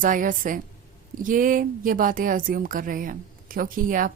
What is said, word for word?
जाहिर से ये ये बातें अज्यूम कर रहे हैं क्योंकि ये आप